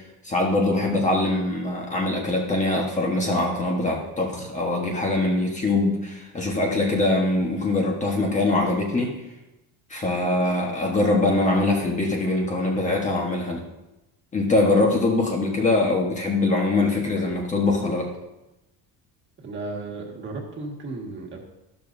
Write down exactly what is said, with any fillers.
ساعات برضو بحب اتعلم اعمل اكلات تانية، اتفرج مثلا على القناة بتاعة الطبخ او اجيب حاجة من يوتيوب، اشوف اكلة كده ممكن جربتها في مكان وعجبتني، فاجرب بقى ان انا اعملها في البيت، اجيب المكونات بتاعتها واعملها انا. انت جربت تطبخ قبل كده او بتحب عموما فكرة انك تطبخ ولا لا؟ انا جربت ممكن